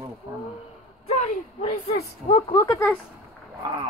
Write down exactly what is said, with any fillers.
Little farmer. Daddy, what is this? Look, look at this. Wow.